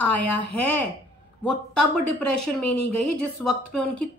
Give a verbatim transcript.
आया है। वो तब डिप्रेशन में नहीं गई जिस वक्त पे उनकी